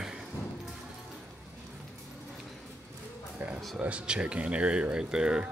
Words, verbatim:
Yeah, so that's the check-in area right there.